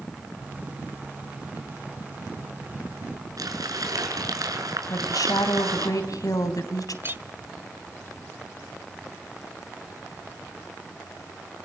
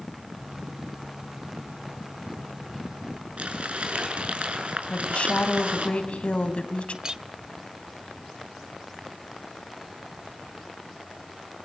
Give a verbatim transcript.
Like the shadow of a great hill that reaches